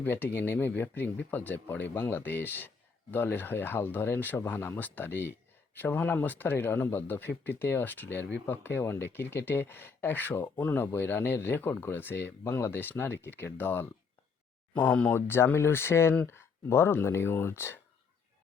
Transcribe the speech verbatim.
ব্যাটিংয়ে নেমে ব্যাপরিং বিপর্যয়ে পড়ে বাংলাদেশ। দলের হয়ে হাল ধরেন শোভানা মুস্তারি। শোভানা মুস্তারির অনবদ্য ফিফটিতে অস্ট্রেলিয়ার বিপক্ষে ওয়ানডে ক্রিকেটে একশো উননব্বই রানের রেকর্ড গড়েছে বাংলাদেশ নারী ক্রিকেট দল। মোহাম্মদ জামিল হোসেন, বরেন্দ্র নিউজ।